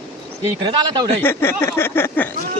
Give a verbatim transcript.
इकडे झाला तेवढं